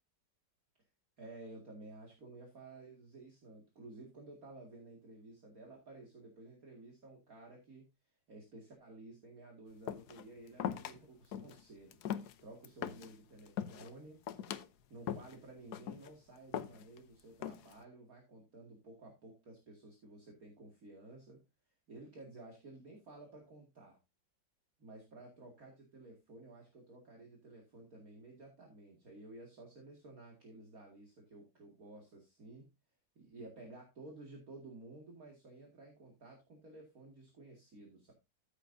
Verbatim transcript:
É, eu também acho que eu não ia fazer isso, não. Inclusive, quando eu estava vendo a entrevista dela, apareceu depois da entrevista um cara que é especialista em ganhadores da loteria, ele deu os conselhos. Troca o seu número de telefone, não fale para ninguém, não saia de uma vez do seu trabalho, vai contando pouco a pouco para as pessoas que você tem confiança. Ele quer dizer, eu acho que ele nem fala para contar, mas para trocar de telefone, eu acho que eu trocaria de telefone também imediatamente. Aí eu ia só selecionar aqueles da lista que eu, que eu gosto assim, ia pegar todos de todo mundo, mas só ia entrar em contato com telefone desconhecido, sabe?